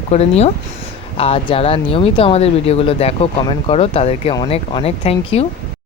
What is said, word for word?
করে নিও। আর যারা নিয়মিত আমাদের ভিডিওগুলো দেখো, কমেন্ট করো, তাদেরকে অনেক অনেক থ্যাংক ইউ।